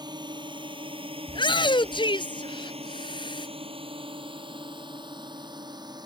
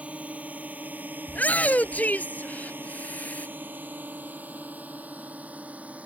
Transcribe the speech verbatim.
Oh, jeez.